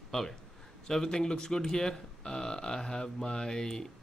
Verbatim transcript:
Okay, so everything looks good here. uh, I have my